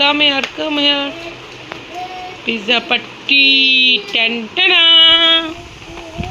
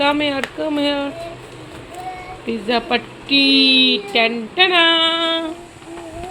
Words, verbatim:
Come here, come here. Pizza patty. Tantana.